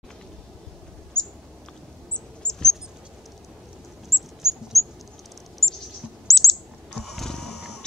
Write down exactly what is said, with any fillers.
(no speech)